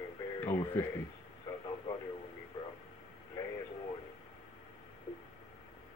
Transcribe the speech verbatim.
Very, over fifty. So don't go there with me, bro. Last warning.